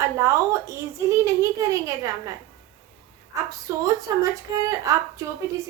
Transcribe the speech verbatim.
Allow easily नहीं करेंगे dream life. आप सोच समझ कर आप जो भी डिसीजन